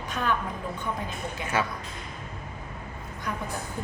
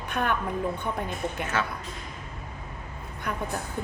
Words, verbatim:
ภาพมันลงเข้าไปในโปรแกรมค่ะภาพก็จะขึ้น